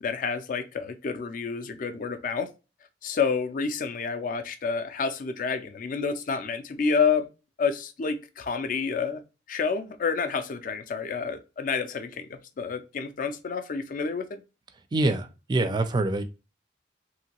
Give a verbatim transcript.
that has like uh, good reviews or good word of mouth. So recently, I watched uh, House of the Dragon, and even though it's not meant to be a, a s- like comedy uh, show, or not House of the Dragon, sorry, uh, A Night of Seven Kingdoms, the Game of Thrones spinoff. Are you familiar with it? Yeah, yeah, I've heard of it.